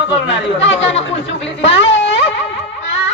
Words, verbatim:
काय जाणं कोण चुकली